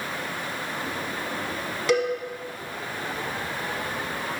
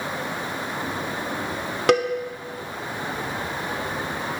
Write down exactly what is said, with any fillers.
(no speech)